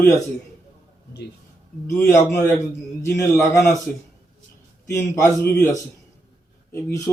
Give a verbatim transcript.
দুই আছে জি দুই আপনার এক জিনের লাগান আছে তিন পাঁচ বিবি আছে এই বিষয়